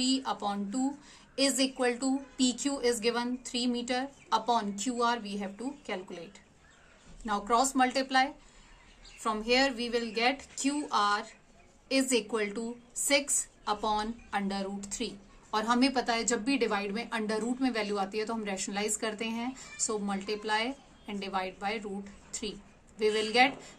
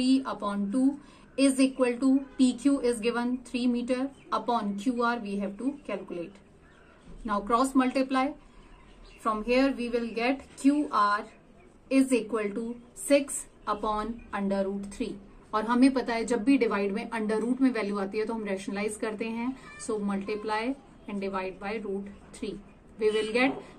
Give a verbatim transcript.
P upon two is equal to P Q is given three meter upon Q R we have to calculate. Now cross multiply. From here we will get Q R is equal to six upon under root three. और हमें पता है जब भी divide में under root में value आती है तो हम रैशनलाइज करते हैं. So multiply and divide by root three. We will get